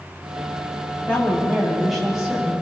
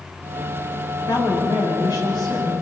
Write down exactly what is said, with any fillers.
That would very unusual, certainly.